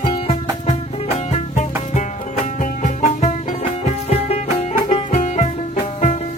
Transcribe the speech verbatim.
(no speech)